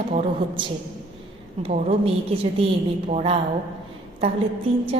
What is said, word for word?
বড় হচ্ছে। বড় মেয়েকে যদি এম এ পড়াও তাহলে তিন চার